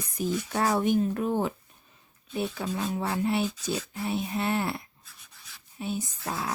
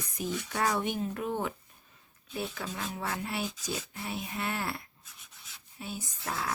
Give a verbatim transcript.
สี่เก้าวิ่งรูดเลขกำลังวันให้เจ็ดให้ห้าให้สาม